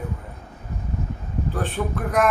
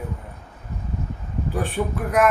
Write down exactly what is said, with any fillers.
तो शुक्र का